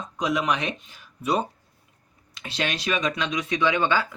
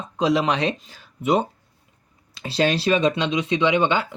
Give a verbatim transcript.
कलम आहे जो शहाऐंशीव्या घटना दुरुस्तीद्वारे बघा